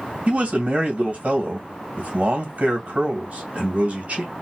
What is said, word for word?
He was a merry little fellow, with long fair curls and rosy cheeks.